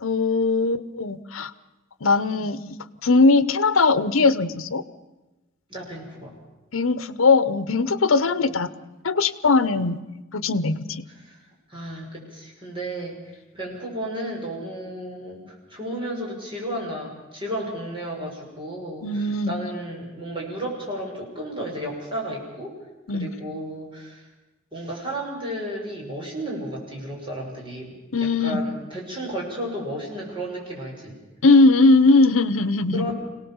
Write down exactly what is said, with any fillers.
오, 난 북미 캐나다 어디에서 있었어? 나 밴쿠버. 밴쿠버? 어, 밴쿠버도 사람들이 다 살고 싶어 하는 도시인데, 그치? 아, 그치. 근데 밴쿠버는 너무 좋으면서도 지루한, 나, 지루한 동네여가지고 음, 나는 뭔가 유럽처럼 조금 더 이제 역사가 있고 음, 그리고 뭔가 사람들이 멋있는 것 같아, 유럽 사람들이. 음, 약간 대충 걸쳐도 멋있는 그런 느낌 알지? 음, 음, 음. 그런